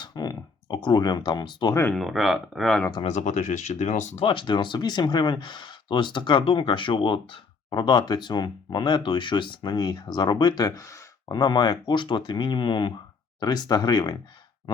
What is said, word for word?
ну, округлюємо там сто гривень, ну, ре, реально там я заплатив щось чи дев'яносто два, чи дев'яносто вісім гривень. Тобто така думка, що от продати цю монету і щось на ній заробити, вона має коштувати мінімум триста гривень.